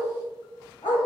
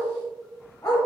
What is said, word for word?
(no speech)